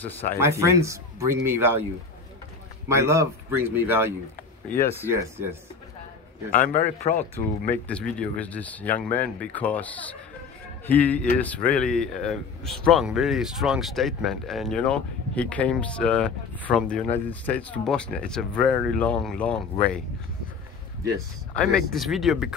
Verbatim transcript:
society. My friends bring me value. My yeah. love brings me value. Yes. Yes, yes. Yes. I'm very proud to make this video with this young man because he is really a strong, really strong statement. And you know, he came uh, from the United States to Bosnia. It's a very long, long way. Yes. I yes. make this video because